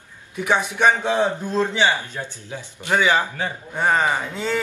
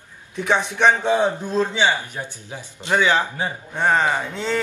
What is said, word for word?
dikasihkan ke duurnya. Iya jelas, Bos. Bener ya? Bener. Nah, ini